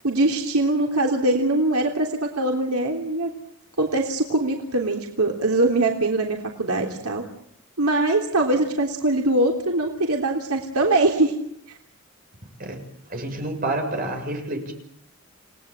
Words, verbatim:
o destino, no caso dele, não era pra ser com aquela mulher. E acontece isso comigo também, tipo, às vezes eu me arrependo da minha faculdade e tal. Mas talvez eu tivesse escolhido outra, não teria dado certo também. É, a gente não para pra refletir